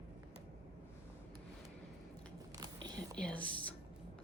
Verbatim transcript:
It is